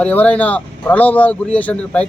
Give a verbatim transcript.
మరి ఎవరైనా ప్రలోభాలకు గురి చేసే ప్రయత్నం